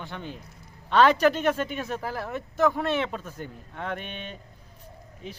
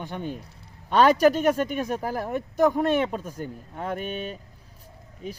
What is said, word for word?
আসামি। আচ্ছা ঠিক আছে ঠিক আছে, তাহলে ওই তখনই পড়তেছি আমি। আরে